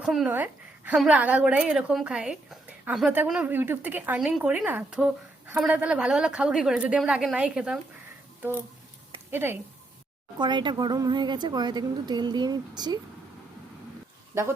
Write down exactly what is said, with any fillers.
এরকম নয়, আমরা আগাগোড়াই এরকম খাই। আমরা তো এখনো ইউটিউব থেকে আর্নিং করি না, তো আমরা তাহলে ভালো ভালো খাবো কি করে যদি আমরা আগে নাই খেতাম। তো এটাই। কড়াইটা গরম হয়ে গেছে, কড়াইতে কিন্তু তেল দিয়ে নিচ্ছি। দেখো